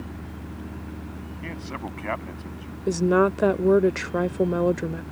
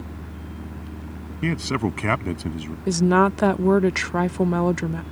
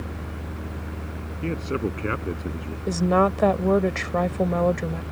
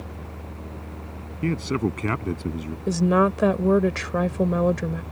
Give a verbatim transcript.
He had several cabinets in his room. Is not that word a trifle melodramatic?